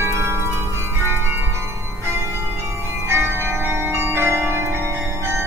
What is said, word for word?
(no speech)